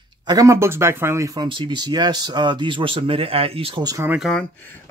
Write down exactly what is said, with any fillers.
I got my books back finally from C B C S. Uh, these were submitted at East Coast Comic Con.